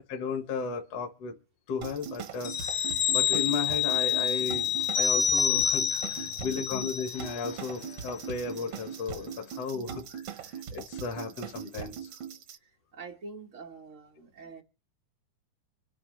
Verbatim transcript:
I don't uh, talk with to her, but uh, but in my head, I I I also build a conversation. I also uh, pray about her. So that's how it's uh, happens sometimes. I think uh, and